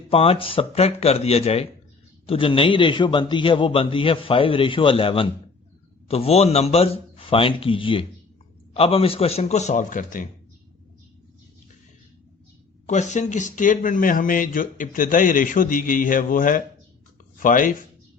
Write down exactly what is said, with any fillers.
पाँच सब्ट्रैक्ट कर दिया जाए तो जो नई रेशियो बनती है वो बनती है फाइव रेशियो अलेवन। तो वो नंबर्स फाइंड कीजिए। अब हम इस क्वेश्चन को सॉल्व करते हैं। क्वेश्चन की स्टेटमेंट में हमें जो इब्तिदाई रेशियो दी गई है वो है फाइव